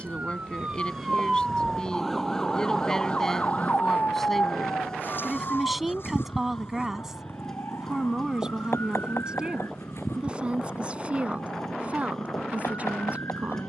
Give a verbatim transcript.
to the worker, it appears to be little better than a form of slavery. But if the machine cuts all the grass, poor mowers will have nothing to do. The fence is field, fell, as the Germans would call it.